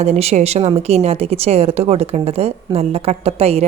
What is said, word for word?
അതിനുശേഷം നമുക്ക് ഇതിനകത്തേക്ക് ചേർത്ത് കൊടുക്കേണ്ടത് നല്ല കട്ട തൈര്.